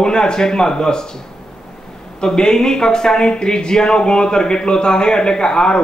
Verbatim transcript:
નવ ના છેદમાં દસ છે. તો બેયની કક્ષાની ત્રિજ્યાનો ગુણોત્તર કેટલો થાય એટલે કે આર